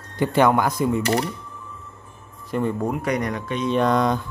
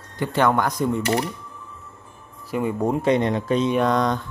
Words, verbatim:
Tiếp theo mã C mười bốn. C mười bốn cây này là cây uh,